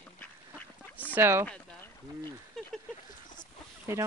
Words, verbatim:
So they don't